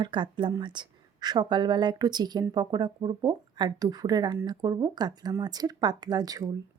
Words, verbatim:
আর কাতলা মাছ। সকালবেলা একটু চিকেন পকোড়া করব আর দুপুরে রান্না করব কাতলা মাছের পাতলা ঝোল।